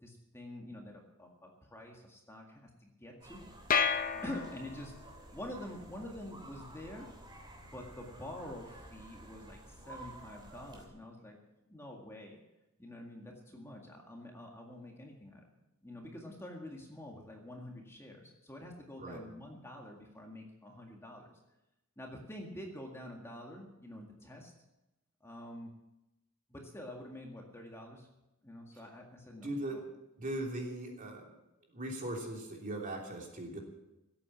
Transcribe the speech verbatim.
this thing, you know, that a, a, a price, a stock has to get to. And it just, one of them, one of them was there, but the borrow fee was like seventy-five dollars. And I was like, no way. You know what I mean? That's too much. I, I'll, I'll, I won't make anything out of it. You know, because I'm starting really small with like one hundred shares. So it has to go right. down one dollar before I make one hundred dollars. Now the thing did go down a dollar, you know, in the test. Um, but still, I would have made, what, thirty dollars? You know, so I, I said no. Do the, do the uh, resources that you have access to, do,